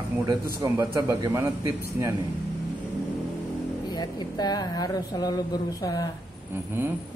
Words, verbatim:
Muda itu suka membaca, bagaimana tipsnya nih? Ya, kita harus selalu berusaha. Mm-hmm.